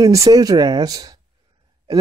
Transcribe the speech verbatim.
and saved her ass.